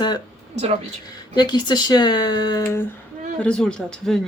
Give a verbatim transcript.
chce zrobić. Jaki chce się rezultat, wynik.